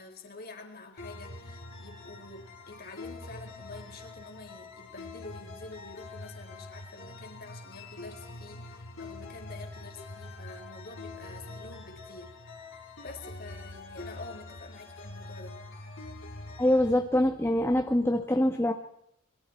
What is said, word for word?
في ثانويه عامه او حاجه يبقوا يتعلموا فعلا اونلاين، مش شرط ان هم يتبهدلوا وينزلوا ويروحوا مثلا مش عارفه المكان ده عشان ياخدوا درس فيه او المكان ده ياخدوا درس فيه، فالموضوع بيبقى اسهل لهم بكتير. بس ف يعني انا اه متفقه معاكي في الموضوع ده. ايوه بالظبط، وانا يعني انا كنت بتكلم في العموم